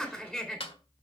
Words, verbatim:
(no speech)